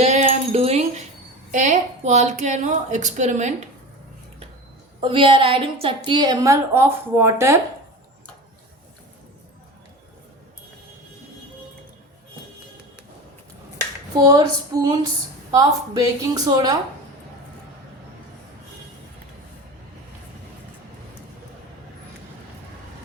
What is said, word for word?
Today I am doing a volcano experiment. We are adding thirty milliliters of water. four spoons of baking soda.